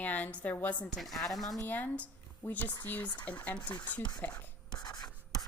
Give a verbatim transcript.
and there wasn't an atom on the end, we just used an empty toothpick.